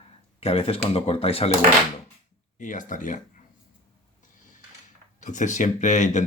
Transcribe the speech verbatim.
que a veces cuando cortáis sale volando. Y ya estaría. Entonces siempre intentad